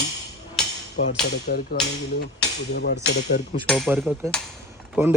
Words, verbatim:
parts കടക്കാർക്കാണെങ്കിലും പുതിയ parts കടക്കാർക്കും ഷോപ്പുകാർക്കൊക്കെ കൊണ്ട്